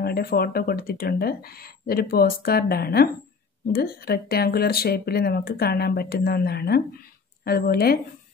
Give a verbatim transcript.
അവിടെ ഫോട്ടോ കൊടുത്തിട്ടുണ്ട്. ഇതൊരു പോസ്റ്റ് കാർഡാണ്. ഇത് റെക്റ്റാങ്കുലർ ഷേപ്പിൽ നമുക്ക് കാണാൻ പറ്റുന്ന ഒന്നാണ്. അതുപോലെ